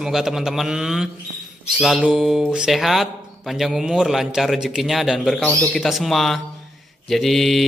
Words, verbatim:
Semoga teman-teman selalu sehat, panjang umur, lancar rezekinya, dan berkah untuk kita semua. Jadi